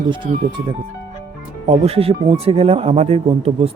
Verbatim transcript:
দুষ্টুমি করছে দেখো। অবশেষে পৌঁছে গেলাম আমাদের গন্তব্য।